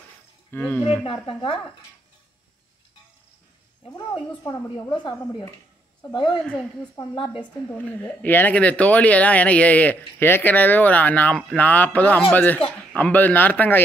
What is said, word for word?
Egg great நார்த்தங்காய் எவ்வளோ use பண்ண முடியும், எவ்வளோ சாப்பிட முடியும். ஸோ பயோ என்சைம் யூஸ் பண்ணலாம் பெஸ்ட்டுன்னு தோணுது எனக்கு. இந்த தோழியெல்லாம் எனக்கு ஏற்கனவே ஒரு நாற்பதோ ஐம்பது ஐம்பது நார்த்தங்காய்